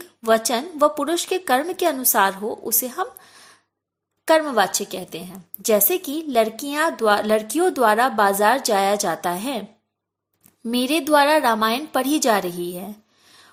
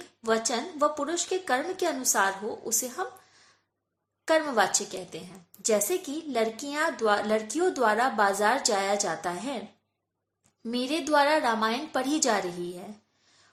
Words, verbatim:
वचन व पुरुष के कर्म के अनुसार हो उसे हम कर्मवाच्य कहते हैं। जैसे कि लड़कियां द्वारा लड़कियों द्वारा बाजार जाया जाता है, मेरे द्वारा रामायण पढ़ी जा रही है,